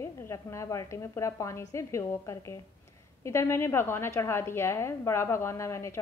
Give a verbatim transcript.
रखना है बाल्टी में पूरा पानी से भिगो करके। इधर मैंने भगोना चढ़ा दिया है, बड़ा भगोना मैंने